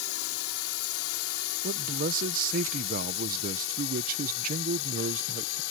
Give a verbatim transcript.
What blessed safety valve was this through which his jangled nerves might